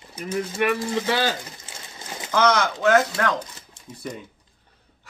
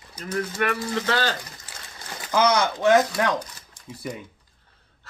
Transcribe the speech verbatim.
And there's none in the bag. Ah, uh, well, that's milk, you say.